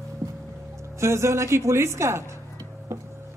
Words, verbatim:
Főzöl neki puliszkát?